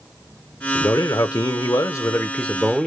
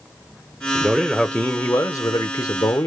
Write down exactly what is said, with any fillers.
Noted how keen he was with every piece of bone